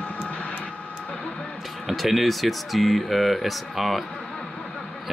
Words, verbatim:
Antenne ist jetzt die äh, S A